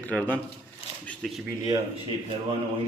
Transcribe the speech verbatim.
Tekrardan üstteki bilye şey pervane oynayacak.